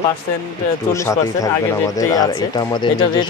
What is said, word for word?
Percent চল্লিশ percent আগের রেটই আছে। এটা রেট